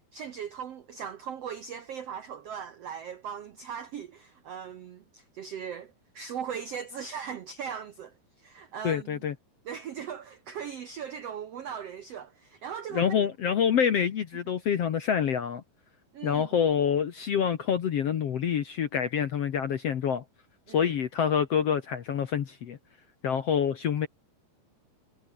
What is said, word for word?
甚至通想通过一些非法手段来帮家里，嗯，就是赎回一些资产这样子。嗯、对对对对，就可以设这种无脑人设。然后这个，然后然后妹妹一直都非常的善良，嗯、然后希望靠自己的努力去改变他们家的现状，所以她和哥哥产生了分歧，然后兄妹。